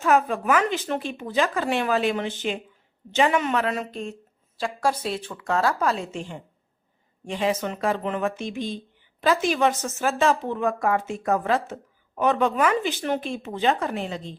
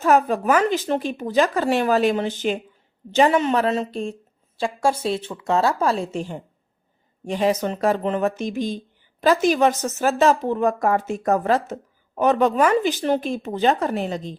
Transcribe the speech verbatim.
तथा भगवान विष्णु की पूजा करने वाले मनुष्य जन्म मरण के चक्कर से छुटकारा पा लेते हैं। यह सुनकर गुणवती भी प्रतिवर्ष श्रद्धा पूर्वक कार्तिक का व्रत और भगवान विष्णु की पूजा करने लगी।